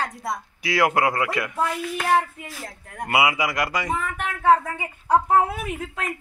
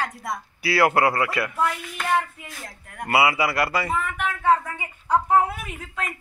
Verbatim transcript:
ਅੱਜ ਦਾ ਕੀ offer offer ਰੱਖਿਆ ਬਾਈ ਹਜ਼ਾਰ ਰੁਪਏ ਹੀ ਅੱਜ ਦਾ ਮਾਨਤਾਨ ਕਰ ਦਾਂਗੇ ਮਾਨਤਾਨ ਕਰ ਦਾਂਗੇ ਆਪਾਂ ਉਹ ਨਹੀਂ ਵੀ